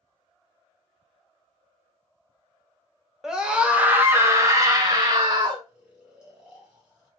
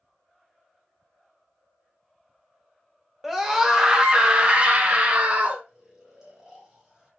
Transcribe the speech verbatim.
Ah!